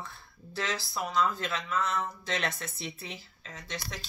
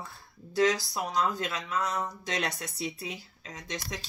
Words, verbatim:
de son environnement, de la société, euh, de ce